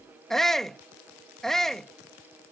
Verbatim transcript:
Hey! Hey!